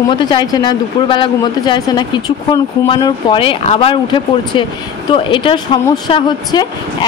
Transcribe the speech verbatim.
ঘুমোতে চাইছে না, দুপুরবেলা ঘুমোতে চাইছে না, কিছুক্ষণ ঘুমানোর পরে আবার উঠে পড়ছে। তো এটার সমস্যা হচ্ছে